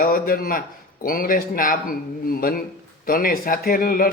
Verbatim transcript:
દાહોદરમાં કોંગ્રેસના આપ તને સાથે લડશે?